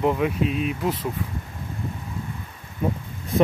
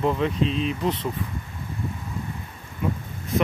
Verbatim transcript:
i busów. No.